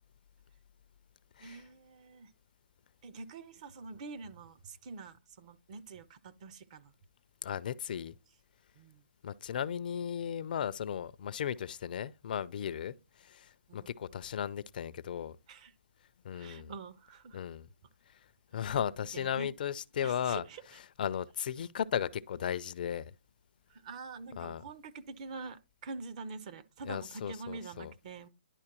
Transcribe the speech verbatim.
えー、え、逆にさ、そのビールの好きなその熱意を語ってほしいかな。あ、熱意。うん。まあ、ちなみに、まあ、その、まあ、趣味としてね、まあ、ビール、まあ、結構たしなんできたんやけど、うん、うん。うん。まあ、たしなみえ、としては、あの、継ぎ方が結構大事で、ああ、なんかもうあ、本格的な感じだね、それ。たいや、だのそう酒飲みじゃなそうそくて。